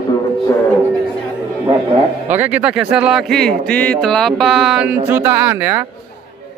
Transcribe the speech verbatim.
Oke, kita geser lagi di delapan jutaan ya.